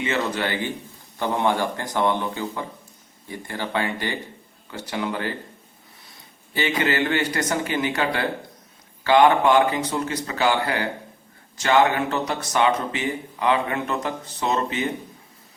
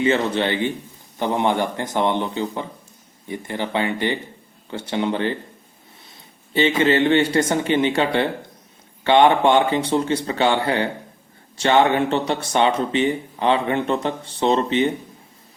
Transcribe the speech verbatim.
Clear हो जाएगी। तब हम आ जाते हैं सवालों के ऊपर। ये तेरह पॉइंट एक क्वेश्चन नंबर एक, एक रेलवे स्टेशन के निकट कार पार्किंग शुल्क इस प्रकार है, चार घंटों तक साठ रुपये, आठ घंटों तक सौ रुपये,